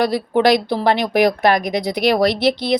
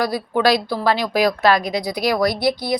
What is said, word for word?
ಕೂಡ ಇದು ತುಂಬಾನೇ ಉಪಯುಕ್ತ ಆಗಿದೆ. ಜೊತೆಗೆ ವೈದ್ಯಕೀಯ